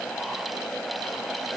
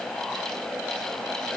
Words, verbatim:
(no speech)